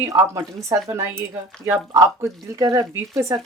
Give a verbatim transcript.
आप मटन के साथ बनाइएगा या आपको दिल कर रहा है बीफ के साथ